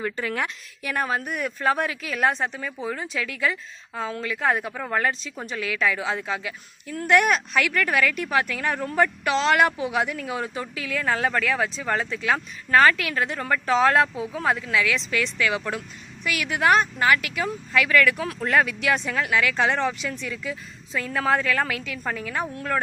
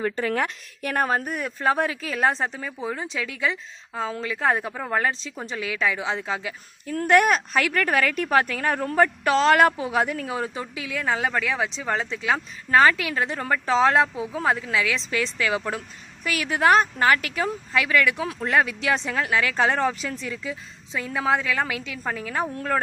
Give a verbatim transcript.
விட்டுருங்க. ஏன்னா வந்து ஃப்ளவருக்கு எல்லா சத்துமே போயிடும், செடிகள் உங்களுக்கு அதுக்கப்புறம் வளர்ச்சி கொஞ்சம் லேட் ஆகிடும். அதுக்காக இந்த ஹைப்ரிட் வெரைட்டி பார்த்தீங்கன்னா ரொம்ப டாலாக போகாது, நீங்கள் ஒரு தொட்டிலேயே நல்லபடியாக வச்சு வளர்த்துக்கலாம். நாட்டின்றது ரொம்ப டாலாக போகும், அதுக்கு நிறைய ஸ்பேஸ் தேவைப்படும். ஸோ இதுதான் நாட்டிக்கும் ஹைப்ரிடுக்கும் உள்ள வித்தியாசங்கள். நிறைய கலர் ஆப்ஷன்ஸ் இருக்குது. ஸோ இந்த மாதிரியெல்லாம் மெயின்டைன் பண்ணிங்கன்னா உங்களோட